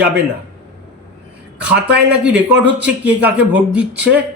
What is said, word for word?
যাবে না। খাতায় নাকি রেকর্ড হচ্ছে কে কাকে ভোট দিচ্ছে।